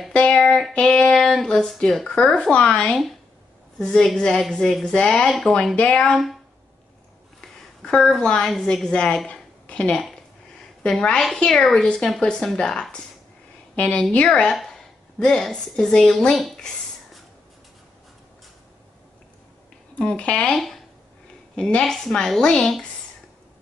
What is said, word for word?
there, and let's do a curved line, zigzag, zigzag, going down, curved line, zigzag, connect. Then right here we're just going to put some dots. And in Europe, this is a lynx. Okay? And next to my lynx,